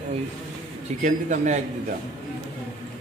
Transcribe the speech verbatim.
Chicken দিতাম না এক দিতাম।